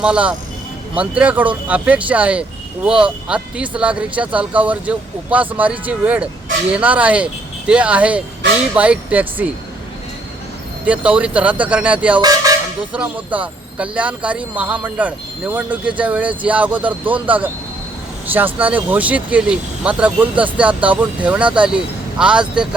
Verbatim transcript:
मला मंत्र्याकडून अपेक्षा आहे व आज तीस लाख रिक्षा चालकावर जे उपासमारीची वेळ येणार आहे ते आहे ई बाईक टॅक्सी, ते त्वरित रद्द करण्यात यावं। आणि दुसरा मुद्दा, कल्याणकारी महामंडळ निवडणुकीच्या वेळेस या अगोदर दोनदा शासनाने घोषित केली, मात्र गुलदस्त्यात दाबून ठेवण्यात आली। आज ते